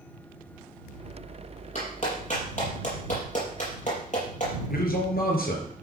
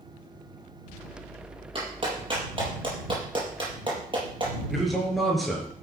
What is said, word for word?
It is all nonsense.